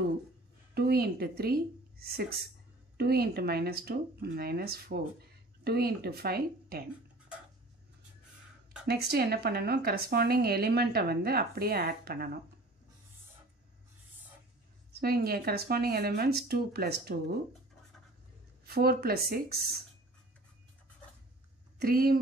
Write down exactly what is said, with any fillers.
two. two into three, six. two into minus two, minus four. two into five, ten. Next, என்ன பண்ணனும்? corresponding element வந்து அப்படியே add பண்ணனும். So, இங்கே corresponding elements two plus two, four plus six, three